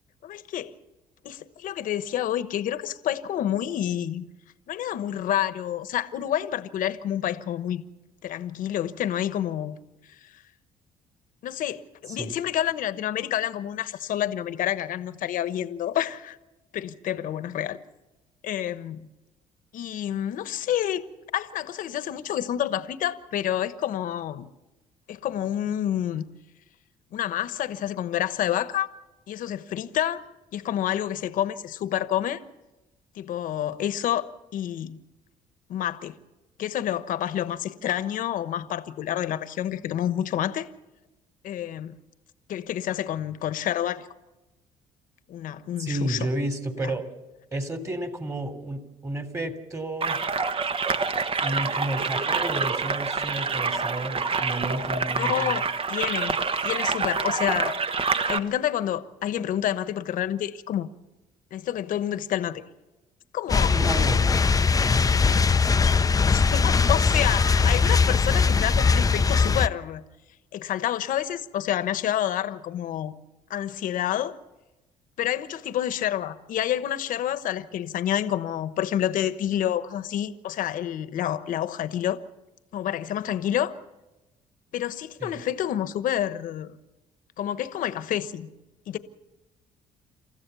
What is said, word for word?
¿Vos ves que es, es lo que te decía hoy, que creo que es un país como muy... No hay nada muy raro. O sea, Uruguay en particular es como un país como muy tranquilo, ¿viste? No hay como... No sé, vi- Sí, siempre que hablan de Latinoamérica hablan como una sazón latinoamericana que acá no estaría viendo. Triste, pero bueno, es real. Eh, y no sé, hay una cosa que se hace mucho que son tortas fritas, pero es como, es como un, una masa que se hace con grasa de vaca y eso se frita y es como algo que se come, se super come, tipo eso y mate, que eso es lo capaz lo más extraño o más particular de la región, que es que tomamos mucho mate, eh, que viste que se hace con, con yerba, que es como una, un sí, yuyo. yo he visto, pero eso tiene como un, un efecto mm, como el café o eso es solo por el sabor, no lo entiendo muy No, bien. tiene, tiene súper. O sea, me encanta cuando alguien pregunta de mate porque realmente es como, necesito que todo el mundo exista el mate. Es como, o sea, hay algunas personas que me dan como un efecto súper exaltado. Yo a veces, o sea, me ha llegado a dar como ansiedad, pero hay muchos tipos de yerba y hay algunas yerbas a las que les añaden como, por ejemplo, té de tilo, cosas así, o sea, el- la, la hoja de tilo, como para que sea más tranquilo. Pero sí tiene un Sí. efecto como súper. Como que es como el café, sí. Y te-